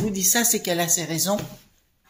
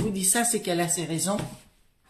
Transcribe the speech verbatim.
vous dis ça, c'est qu'elle a ses raisons.